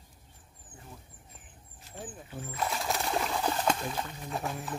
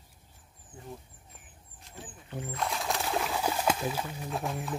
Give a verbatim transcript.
Ano? Pwede kang hindi kang hilo.